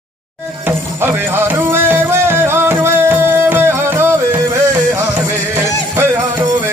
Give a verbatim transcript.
હવે હારો way way હારો વે વે હારો વે વે હારો વે વે હારો વે